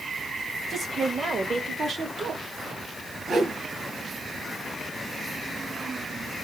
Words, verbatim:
Disappearing now will be a confession of guilt.